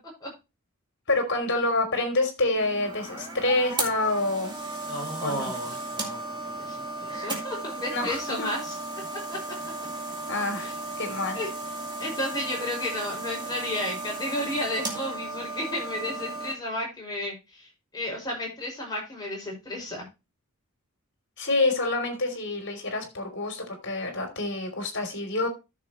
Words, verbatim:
Pero cuando lo aprendes, ¿te desestresa o, o no? No, me no. estreso más. Ah, qué mal. Entonces yo creo que no, no entraría en categoría de hobby porque me desestresa más que me... eh, o sea, me estresa más que me desestresa. Sí, solamente si lo hicieras por gusto, porque de verdad te gusta ese idioma.